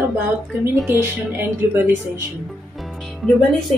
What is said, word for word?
about communication and globalization. Globalization